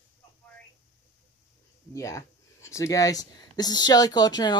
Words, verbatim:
Yeah. So guys, this is Shelly Culture and